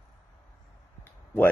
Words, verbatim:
What